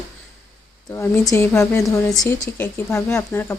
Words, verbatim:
তো আমি যেইভাবে ধরেছি ঠিক একইভাবে আপনার